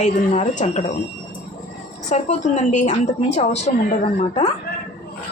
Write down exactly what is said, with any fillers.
ఐదున్నర చంకడవును సరిపోతుందండి, అంతకుమించి అవసరం ఉండదన్నమాట.